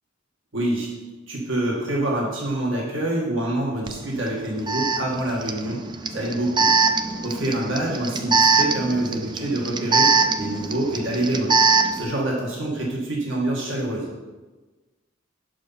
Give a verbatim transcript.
Oui, tu peux prévoir un petit moment d'accueil où un membre discute avec les nouveaux avant la réunion, ça aide beaucoup. Offrir un badge ou un signe discret permet aux habitués de repérer les nouveaux et d'aller vers eux. Ce genre d'attention crée tout de suite une ambiance chaleureuse.